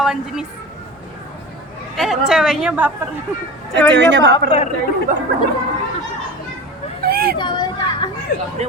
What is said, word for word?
lawan jenis. Eh, apa? Ceweknya baper. Ceweknya, ceweknya baper. baper. Ceweknya baper.